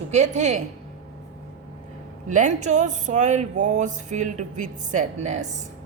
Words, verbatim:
चुके थे. Lencho's soul was filled with sadness.